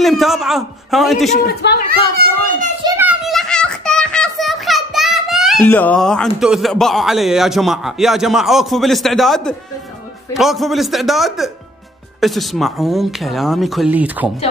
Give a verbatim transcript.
اللي متابعه؟ ها انت شو متابع كارتون؟ لا انتوا باعوا علي يا جماعه، يا جماعه اوقفوا بالاستعداد، اوقفوا بالاستعداد، اسمعون كلامي كليتكم.